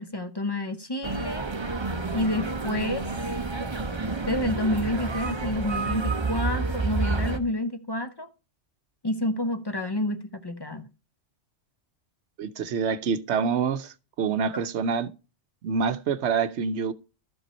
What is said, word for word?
demasiado toma de Chile y después, desde el dos mil veintitrés hasta el dos mil veinticuatro, noviembre del dos mil veinticuatro, hice un postdoctorado en lingüística aplicada. Entonces aquí estamos con una persona más preparada que un yo